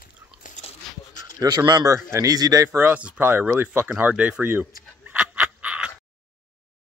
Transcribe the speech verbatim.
Just remember, an easy day for us is probably a really fucking hard day for you.